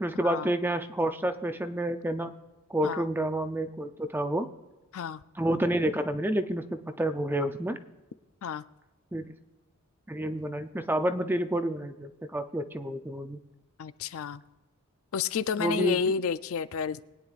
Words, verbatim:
फिर उसके बाद तो हाँ एक यहाँ हॉटस्टार स्पेशल में एक है ना, कोर्ट हाँ रूम ड्रामा में कोई तो था वो। हाँ तो वो तो नहीं देखा था मैंने, लेकिन उसमें पता है वो है उसमें। हाँ फिर फिर ये भी बनाई, फिर साबरमती रिपोर्ट भी बनाई थी उसने, काफी अच्छी मूवी थी वो भी। अच्छा, उसकी तो वो मैंने भी। यही देखी है, ट्वेल्थ।